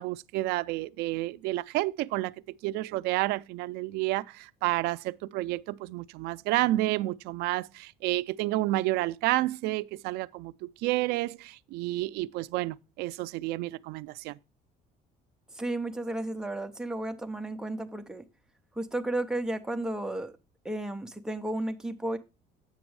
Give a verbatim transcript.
búsqueda de de de la gente con la que te quieres rodear al final del día para hacer tu proyecto, pues, mucho más grande, mucho más, eh, que tenga un mayor alcance, que salga como tú quieres y y, pues, bueno, eso sería mi recomendación. Sí, muchas gracias, la verdad sí lo voy a tomar en cuenta porque justo creo que ya cuando, em, si tengo un equipo